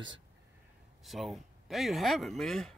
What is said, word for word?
So there you have it, man.